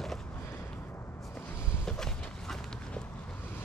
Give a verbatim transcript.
(no speech)